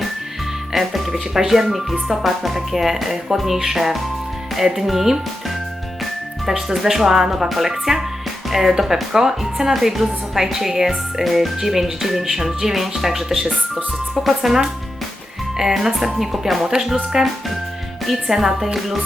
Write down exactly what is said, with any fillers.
takie wiecie, październik, listopad, na takie chłodniejsze dni. Także to jest weszła nowa kolekcja do Pepco i cena tej bluzy, słuchajcie, jest dziewięć dziewięćdziesiąt dziewięć, także też jest dosyć spoko cena. Następnie kupiłam mu też bluzkę i cena tej bluzy